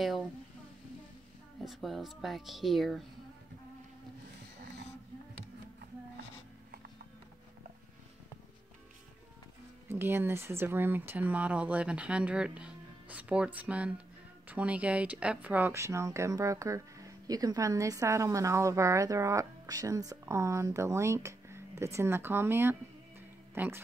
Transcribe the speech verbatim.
as well as back here. Again, this is a Remington Model eleven hundred Sportsman twenty gauge up for auction on Gunbroker. You can find this item and all of our other auctions on the link that's in the comment. Thanks.